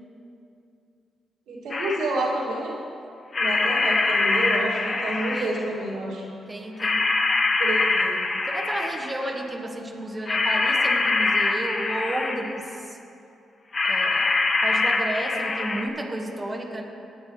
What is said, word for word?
Entendi, sei lá também. Minha até raiva, tem medo, eu acho, né? Tem uns museus também, eu acho. Tem, tem. Três deles. Toda aquela região ali tem bastante museu, né? Paris tem muito museu, Londres, é, parte da Grécia tem muita coisa histórica.